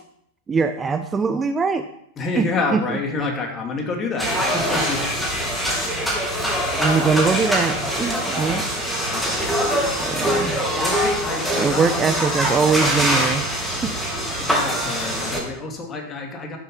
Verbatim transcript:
You're absolutely right. Yeah, right. You're like, I'm going to go do that. I'm going to go do that. The work ethic has always been there. So I, I, I got